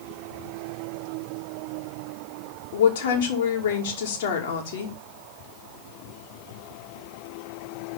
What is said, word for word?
What time shall we arrange to start, Auntie?